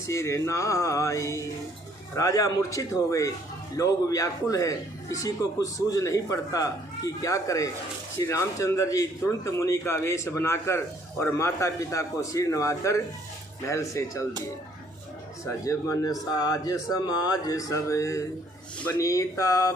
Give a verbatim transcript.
सिर नाई। राजा मूर्छित हो गए, लोग व्याकुल हैं, किसी को कुछ सूझ नहीं पड़ता कि क्या करे। श्री रामचंद्र जी तुरंत मुनि का वेश बनाकर और माता पिता को सिर नवाकर महल से चल दिए। सज मन साज समाज सब बनीता